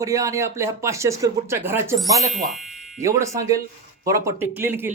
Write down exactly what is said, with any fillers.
आणि आपल्या ह्या पाचशे स्क्वेअर फूटच्या घराचे मालक व्हा एवढं सांगेल. प्रॉपर्टी क्लीन केली.